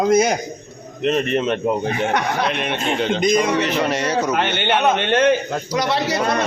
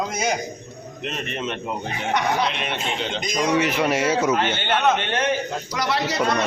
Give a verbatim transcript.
છવ્વીસો ને એક રૂપિયા